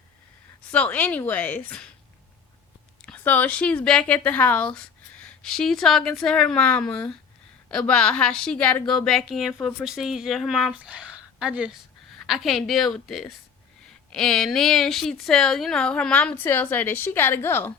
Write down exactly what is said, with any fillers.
So anyways, so she's back at the house. She talking to her mama about how she got to go back in for a procedure. Her mom's like, I just, I can't deal with this. And then she tells, you know, her mama tells her that she got to go.